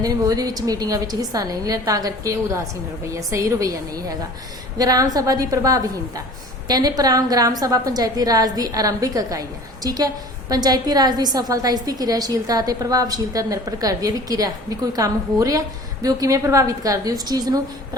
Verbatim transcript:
ਉਹਦੇ ਵਿੱਚ ਮੀਟਿੰਗਾਂ ਵਿੱਚ ਹਿੱਸਾ ਨਹੀਂ ਲਿਆ, ਤਾਂ ਕਰਕੇ ਉਦਾਸੀਨ ਰਵੱਈਆ, ਸਹੀ ਰਵੱਈਆ ਨਹੀਂ ਹੈਗਾ। ਗ੍ਰਾਮ ਸਭਾ ਦੀ ਪ੍ਰਭਾਵਹੀਨਤਾ, ਕਹਿੰਦੇ ਗ੍ਰਾਮ ਸਭਾ ਪੰਚਾਇਤੀ ਰਾਜ ਦੀ ਆਰੰਭਿਕ ਇਕਾਈ ਹੈ। ਠੀਕ ਹੈ, ਪੰਚਾਇਤੀ ਰਾਜ ਦੀ ਸਫਲਤਾ ਇਸ ਦੀ ਕਿਰਿਆਸ਼ੀਲਤਾ ਅਤੇ ਪ੍ਰਭਾਵਸ਼ੀਲਤਾ ਨਿਰਭਰ ਕਰਦੀ ਹੈ ਵੀ ਕਿਰਿਆ ਵੀ ਕੋਈ ਕੰਮ ਹੋ ਰਿਹਾ ਵੀ ਉਹ ਕਿਵੇਂ ਪ੍ਰਭਾਵਿਤ ਕਰਦੀ ਉਸ ਚੀਜ਼ ਨੂੰ।